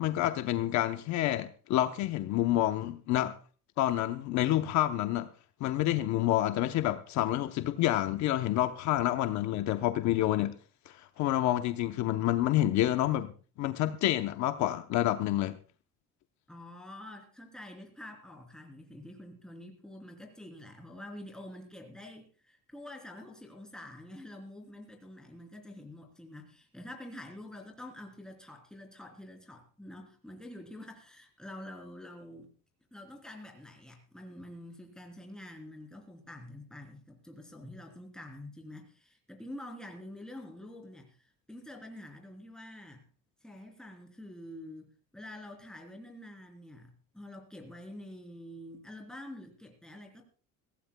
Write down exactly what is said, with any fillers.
มันก็อาจจะเป็นการแค่เราแค่เห็นมุมมองณตอนนั้นในรูปภาพนั้นน่ะมันไม่ได้เห็นมุมมองอาจจะไม่ใช่แบบสามร้อยหกสิบทุกอย่างที่เราเห็นรอบข้างณวันนั้นเลยแต่พอเป็นวิดีโอเนี่ยพอมันมองจริงๆคือมันมันมันเห็นเยอะเนาะแบบมันชัดเจนอะมากกว่าระดับหนึ่งเลยอ๋อเข้าใจนึกภาพออกค่ะในสิ่งที่คุณโทนี่พูดมันก็จริงแหละเพราะว่าวิดีโอมันเก็บได้ทั่วสามร้อยหกสิบองศาไงเรา movement ไปตรงไหนมันก็จะเห็นหมดจริงไหมแต่ถ้าเป็นถ่ายรูปเราก็ต้องเอาทีละช็อตทีละช็อตทีละช็อตเนาะมันก็อยู่ที่ว่าเราเราเราเราต้องการแบบไหนอ่ะมันมันคือการใช้งานมันก็คงต่างกันไปกับจุดประสงค์ที่เราต้องการจริงไหมแต่ปิ๊งมองอย่างหนึ่งในเรื่องของรูปเนี่ยปิ๊งเจอปัญหาตรงที่ว่าแชร์ให้ฟังคือเวลาเราถ่ายไว้นานๆเนี่ยพอเราเก็บไว้ในอัลบั้มหรือเก็บในอะไรก็